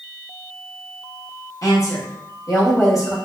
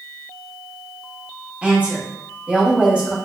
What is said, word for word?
Answer. The only way this